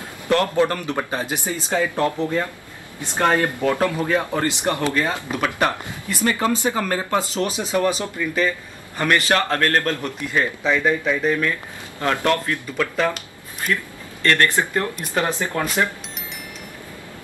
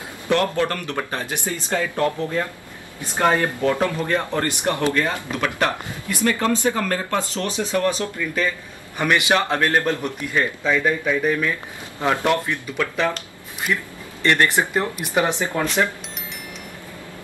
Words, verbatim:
Top bottom दुपट्टा, जैसे इसका ये टॉप हो गया, इसका ये बॉटम हो गया और इसका हो गया दुपट्टा। इसमें कम से कम मेरे पास सौ से सवा सौ प्रिंटें हमेशा अवेलेबल होती है। टाई डाई टाई डाई में टॉप विद दुपट्टा। फिर ये देख सकते हो इस तरह से कॉन्सेप्ट,